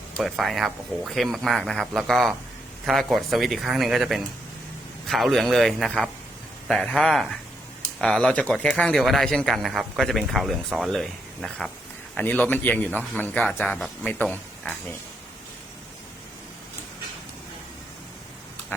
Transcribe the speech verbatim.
เปิดไฟนะครับโอ้โหเข้มมากๆนะครับแล้วก็ถ้ากดสวิตช์อีกข้างหนึ่งก็จะเป็นขาวเหลืองเลยนะครับแต่ถ้าเราจะกดแค่ข้างเดียวก็ได้เช่นกันนะครับก็จะเป็นขาวเหลืองซ้อนเลยนะครับอันนี้รถมันเอียงอยู่เนาะมันก็อาจจะแบบไม่ตรงอ่ะนี่